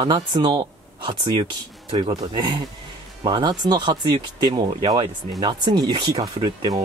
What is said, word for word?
真夏の初雪ということでね。真夏の初雪ってもうやばいですね。夏に雪が降るってもう